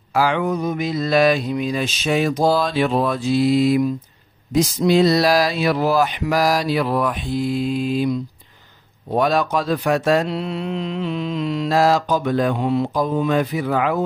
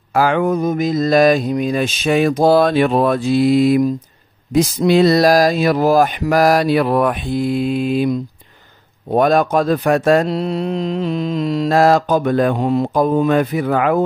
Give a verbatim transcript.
أعوذ بالله من الشيطان الرجيم بسم الله الرحمن الرحيم ولقد فتنا قبلهم قوم فرعون